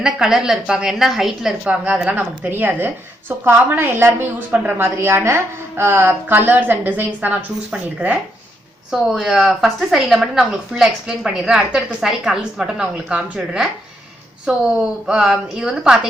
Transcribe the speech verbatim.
என்ன கலர்ல இருப்பாங்க, என்ன ஹைட்ல இருப்பாங்க, அதெல்லாம் நமக்கு தெரியாது. ஸோ காமனா எல்லாருமே யூஸ் பண்ற மாதிரியான கலர்ஸ் அண்ட் டிசைன்ஸ் தான் நான் சூஸ் பண்ணியிருக்கிறேன். ஸோ ஃபர்ஸ்ட் சாரியில மட்டும் நான் உங்களுக்கு ஃபுல்லா எக்ஸ்பிளைன் பண்ணிடுறேன். அடுத்தடுத்த சாரி கலர்ஸ் மட்டும் நான் உங்களுக்கு காமிச்சிடுறேன். ஸோ இது வந்து பாத்தீங்கன்னா